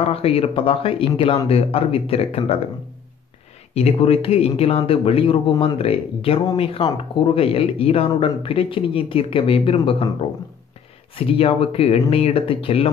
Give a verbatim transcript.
இருப்பதாக இங்கிலாந்து அறிவித்திருக்கின்றது. இது குறித்து இங்கிலாந்து வெளியுறவு மந்திரி ஜெரோமி ஹண்ட் கூறுகையில், ஈரானுடன் பிரச்சினையை தீர்க்கவே விரும்புகின்றோம். சிரியாவுக்கு எண்ணெய் எடுத்து செல்ல